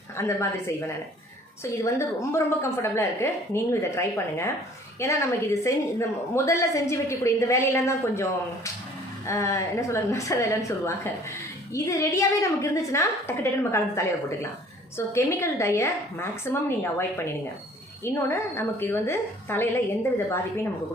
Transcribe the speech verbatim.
அந்த மாதிரி செய்வேன் நான். ஸோ இது வந்து ரொம்ப ரொம்ப கம்ஃபர்டபுளாக இருக்குது. நீங்களும் இதை ட்ரை பண்ணுங்கள். ஏன்னா நமக்கு இது செஞ்சு இந்த முதல்ல செஞ்சு வைக்கக்கூடிய இந்த வேலையெல்லாம் தான் கொஞ்சம் என்ன சொல்ல நச வேலைன்னு சொல்லுவாங்க. இது ரெடியாகவே நமக்கு இருந்துச்சுன்னா டக்கு டக்கு நம்ம கலந்து தலையை போட்டுக்கலாம். ஸோ கெமிக்கல் டையை மேக்ஸிமம் நீங்கள் அவாய்ட் பண்ணிடுங்க. இன்னொன்று நமக்கு இது வந்து தலையில் எந்த வித பாதிப்பையும் நமக்கு